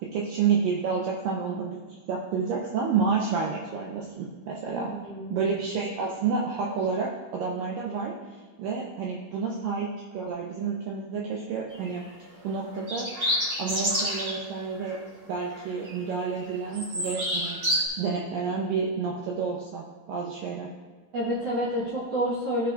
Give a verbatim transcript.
Tek şimdi girdi alacaksan ve onu dikiş yaptıracaksan maaş vermek zorundasın mesela. Hmm. Böyle bir şey aslında hak olarak adamlarda var ve hani buna sahip çıkıyorlar. Bizim ülkemizde keşke hani bu noktada anayasayla vesaire belki müdahale edilen ve hani denetlenen bir noktada olsa bazı şeyler. Evet evet çok doğru söylüyorsun.